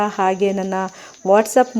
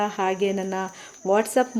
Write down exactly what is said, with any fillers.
ಹಾಗೆ ನನ್ನ ವಾಟ್ಸಪ್